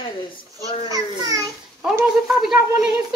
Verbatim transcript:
That is crazy. Oh, no, he probably got one in his